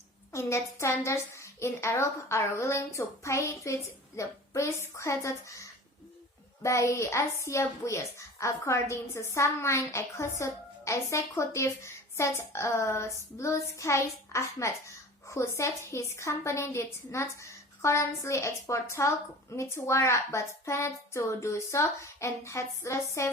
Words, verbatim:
in that standards in Europe are willing to pay with the price quoted by Asia Bios. According to some line executives such as Blue Sky Ahmed, who said his company did not currently export talc meat wara but planned to do so and had received